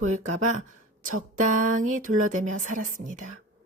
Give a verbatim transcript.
보일까봐 적당히 둘러대며 살았습니다.